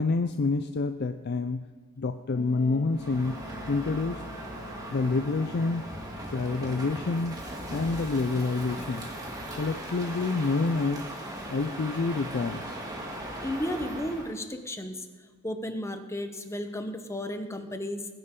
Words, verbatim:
Finance Minister at that time, Doctor Manmohan Singh, introduced the liberation, privatization, and the globalization, collectively known as L P G reforms. India removed restrictions, open markets, welcomed foreign companies,